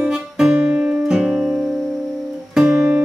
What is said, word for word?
(no speech)